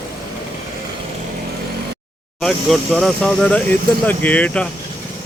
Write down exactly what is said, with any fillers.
ਆ ਗੁਰਦੁਆਰਾ ਸਾਹਿਬ ਦਾ ਜਿਹੜਾ ਇੱਧਰਲਾ ਗੇਟ ਆ